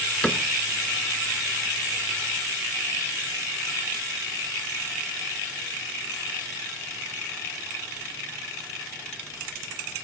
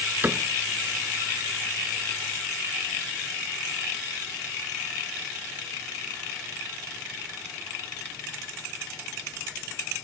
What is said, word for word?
(no speech)